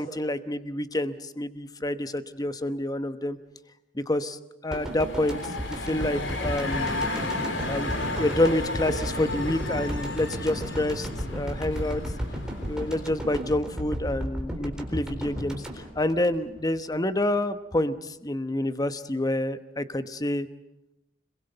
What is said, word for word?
something like maybe weekends, maybe Friday, Saturday, or Sunday, one of them, because uh, at that point you feel like um, um, we're done with classes for the week and let's just rest, uh, hang out, you know, let's just buy junk food and maybe play video games. And then there's another point in university where I could say